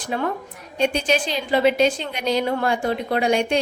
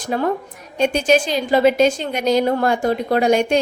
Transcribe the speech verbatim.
ఎత్తిచేసి ఇంట్లో పెట్టేసి ఇంకా నేను మా తోటి కోడలు అయితే